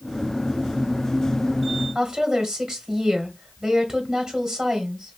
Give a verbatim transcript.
After their sixth year, they are taught natural science.